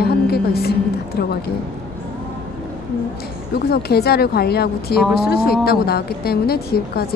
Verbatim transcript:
한계가 있습니다. 들어가기에. 음, 여기서 계좌를 관리하고 디앱을 아 쓸 수 있다고 나왔기 때문에 디앱까지